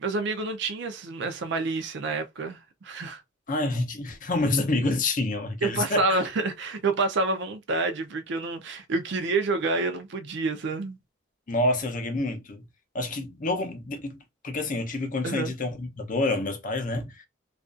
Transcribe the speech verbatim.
Meus amigos não tinham essa essa malícia na época. Ai, gente, meus amigos tinham Eu aqueles. passava, eu passava vontade, porque eu não, eu queria jogar e eu não podia, sabe? Nossa, eu joguei muito. Acho que no, porque assim, eu tive condições de Aham. ter um computador, meus pais, né?